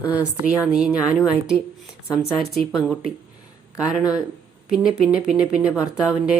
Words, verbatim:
സ്ത്രീയാണ് ഈ ഞാനുമായിട്ട് സംസാരിച്ച ഈ പെൺകുട്ടി. കാരണം പിന്നെ പിന്നെ പിന്നെ പിന്നെ ഭർത്താവിൻ്റെ